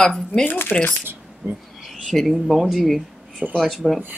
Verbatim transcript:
Mesmo preço. Cheirinho bom de chocolate branco.